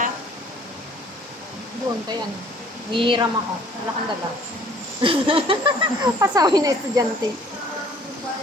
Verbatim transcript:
Doon kaya ano. Nihiram ako. Wala kang dala. Pasawin na estudyante.